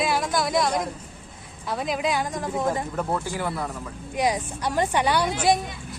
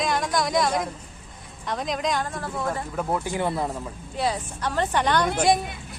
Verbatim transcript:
അവൻ എവിടെയാണെന്നുള്ള ബോധം ഇവിടെ ബോട്ടിങ്ങിന് വന്നതാണ് നമ്മൾ. യെസ്, നമ്മൾ സലാം ജംഗ്